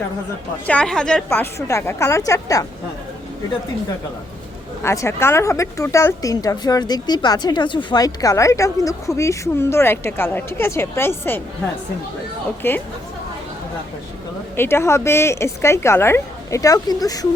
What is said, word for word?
চার হাজার পাঁচশো টাকা। কালার চারটা? হ্যাঁ, এটা তিনটা কালার। আচ্ছা, কালার হবে টোটাল তিনটা। ভিউয়ার দেখতেই পাচ্ছেন, এটা হচ্ছে হোয়াইট কালার, এটাও কিন্তু খুবই সুন্দর একটা কালার। ঠিক আছে, প্রাইস সেম? হ্যাঁ, সেম প্রাইস। ওকে, এটা হবে স্কাই কালার, এটাও কিন্তু